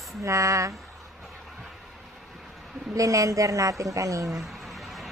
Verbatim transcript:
na blender natin kanina.